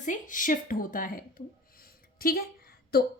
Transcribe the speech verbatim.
से शिफ्ट होता है। तो ठीक है, तो